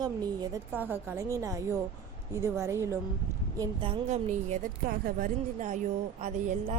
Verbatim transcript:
நீ எதற்காக கலங்கினாயோ, இதுவரையிலும் என் தங்கம் நீ எதற்காக வருந்தினாயோ, அதை எல்லாம்